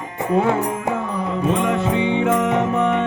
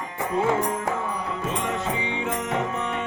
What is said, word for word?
बोला श्री राम